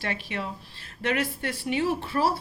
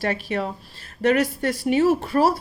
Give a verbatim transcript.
deck here. There is this new growth